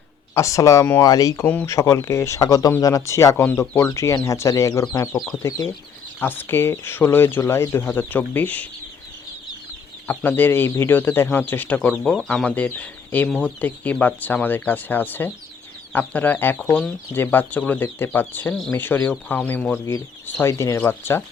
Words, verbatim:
আসসালামু আলাইকুম, সকলকে স্বাগতম জানাচ্ছি আকন্দ পোলট্রি অ্যান্ড হ্যাচারি এগ্রো ফার্মের পক্ষ থেকে। আজকে ষোলোই জুলাই দুই হাজার চব্বিশ আপনাদের এই ভিডিওতে দেখানোর চেষ্টা করব আমাদের এই মুহূর্তে কি বাচ্চা আমাদের কাছে আছে। আপনারা এখন যে বাচ্চাগুলো দেখতে পাচ্ছেন মিশরীয় ফার্মি মুরগির ছয় দিনের বাচ্চা।